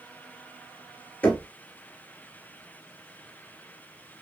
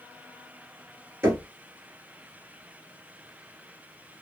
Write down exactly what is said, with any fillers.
(no speech)